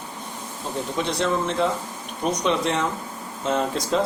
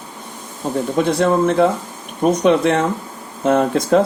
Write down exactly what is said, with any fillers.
okay, तो कुछ जैसे हम हमने कहा प्रूफ करते हैं हम आ, किसका